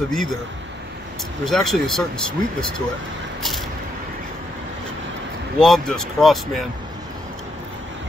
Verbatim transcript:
of either. There's actually a certain sweetness to it. Love this crust, man.